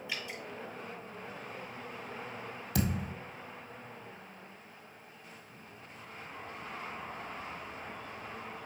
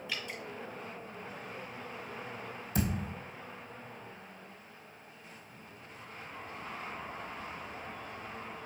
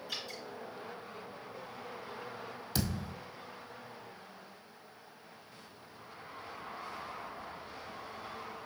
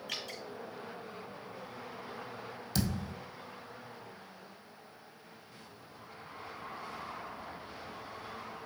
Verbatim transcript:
(no speech)